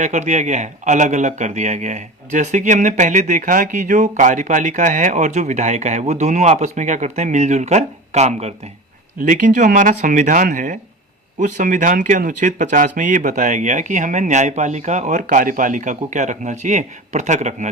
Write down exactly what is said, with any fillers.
क्या कर दिया गया है, अलग अलग कर दिया गया है। जैसे कि हमने पहले देखा कि जो कार्यपालिका है और जो विधायिका है वो दोनों आपस में क्या करते हैं, मिलजुल कर काम करते हैं। लेकिन जो हमारा संविधान है उस संविधान के अनुच्छेद पचास में ये बताया गया कि हमें न्यायपालिका और कार्यपालिका को क्या रखना चाहिए, पृथक रखना चाहिए।